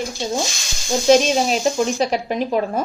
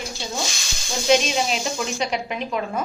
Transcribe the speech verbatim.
ஒரு பெரிய வெங்காயத்தை பொடிசாக கட் பண்ணி போடணும்.